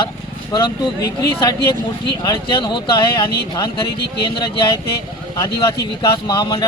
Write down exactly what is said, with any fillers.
परंतु विक्रीसाठी एक मोठी अडचण होत आहे आणि धान खरेदी केंद्र जे आहे ते आदिवासी विकास महामंडळ